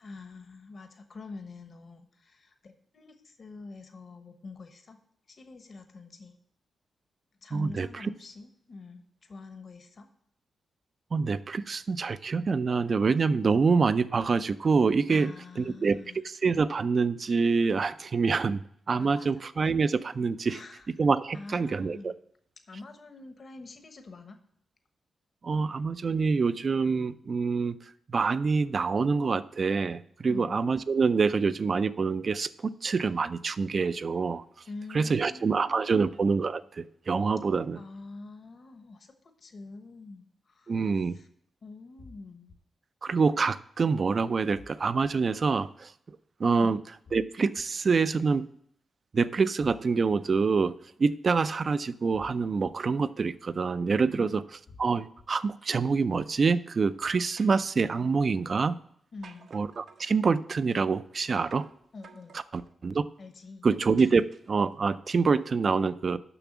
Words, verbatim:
아, 맞아. 그러면은 너 넷플릭스에서 뭐 본 거 있어? 시리즈라든지 어, 장르 넷플릭스, 상관없이 음, 좋아하는 거 있어? 어, 넷플릭스는 잘 기억이 안 나는데, 왜냐면 너무 많이 봐가지고, 이게 내가 아, 넷플릭스에서 봤는지, 아니면 아마존 맞아. 프라임에서 봤는지, 이거 막 헷갈려, 아, 내가. 아마존 프라임 시리즈도 많아? 어, 아마존이 요즘, 음, 많이 나오는 것 같아. 그리고 음, 아마존은 내가 요즘 많이 보는 게 스포츠를 많이 중계해줘. 그래서 요즘 음, 아마존을 보는 것 같아. 영화보다는. 아, 스포츠. 음. 음, 그리고 가끔 뭐라고 해야 될까? 아마존에서, 어, 음, 넷플릭스에서는, 넷플릭스 같은 경우도 있다가 사라지고 하는 뭐 그런 것들이 있거든. 예를 들어서, 어, 한국 제목이 뭐지? 그 크리스마스의 악몽인가? 음, 뭐라, 팀 버튼이라고 혹시 알아? 어, 어, 감독? 알지. 그 조니 뎁, 어, 아, 팀 버튼 나오는 그